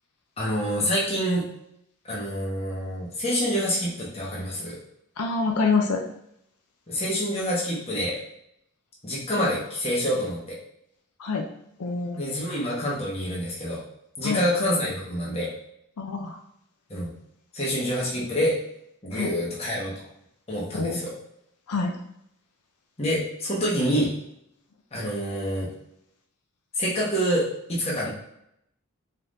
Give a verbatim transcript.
あの、最近、あのー青春じゅうはち切符ってわかります？ああ、わかります。青春じゅうはち切符で、実家まで帰省しようと思って。はい。おで、ー、自分今関東にいるんですけど、実家はい。が関西の方なんで、あでも、青春じゅうはち切符で、ぐあ、はい。ーっと帰ろうと思ったんですよ。お、はい。で、その時に、あのーせっかくいつかかん